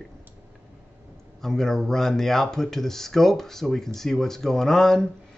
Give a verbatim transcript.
I'm going to run the output to the scope so we can see what's going on.